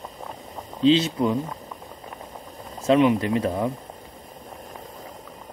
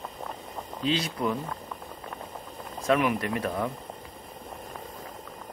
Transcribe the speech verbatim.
이십 분 삶으면 됩니다.